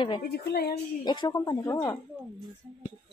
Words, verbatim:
একশো কোম্পানি গো